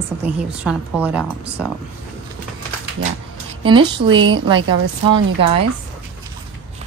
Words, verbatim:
something he was trying to pull it out. So yeah, initially, like I was telling you guys,